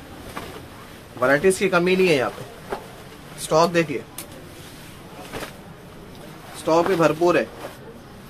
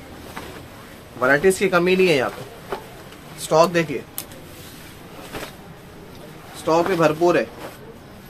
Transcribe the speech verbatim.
Varieties की कमी नहीं है यहाँ पे। स्टॉक देखिए, स्टॉक भी भरपूर है।